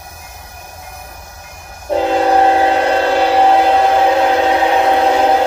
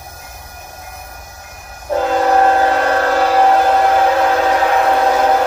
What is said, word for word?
(no speech)